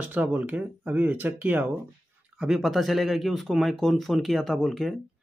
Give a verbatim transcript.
Extra बोल के अभी चेक किया हो, अभी पता चलेगा कि उसको मैं कौन फ़ोन किया था बोल के।